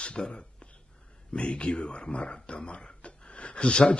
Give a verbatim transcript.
دارد. میگی ببر مرد دمرد.